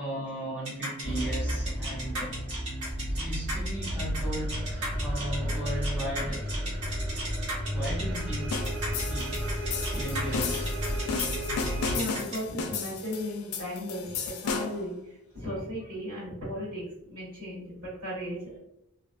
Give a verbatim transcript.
uh, one hundred fifty years, and history untold uh, worldwide. Why do you think he came here? You know, because mentally in time when technology, society, and politics may change, but courage